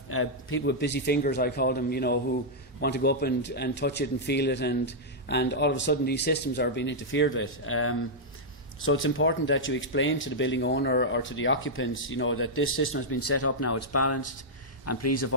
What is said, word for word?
uh, people with busy fingers, I call them, you know, who want to go up and, and touch it and feel it, and, and all of a sudden these systems are being interfered with. Um, so it's important that you explain to the building owner or to the occupants, you know, that this system has been set up now, it's balanced, and please avoid